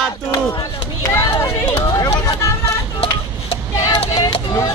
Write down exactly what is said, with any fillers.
Viva